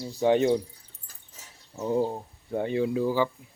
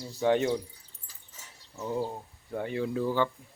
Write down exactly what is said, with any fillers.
นี่สายโยนโอ้สายโยนดูครับ